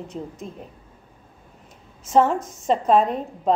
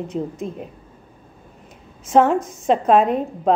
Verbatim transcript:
ज्योति है। सांझ सकारे